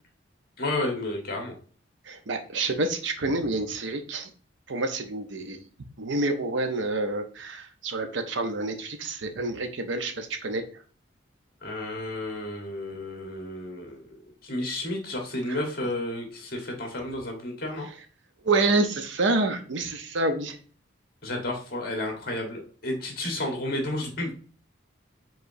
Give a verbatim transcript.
Ouais, ouais, mais carrément. Bah, je sais pas si tu connais, mais il y a une série qui, pour moi, c'est l'une des numéro one euh, sur la plateforme Netflix, c'est Unbreakable, je sais pas si tu connais. Euh... Kimmy Schmidt, genre c'est une meuf euh, qui s'est fait enfermer dans un bunker, non? Ouais, c'est ça. Oui, c'est ça, oui. J'adore, faut- elle est incroyable. Et Titus Andromedon, je...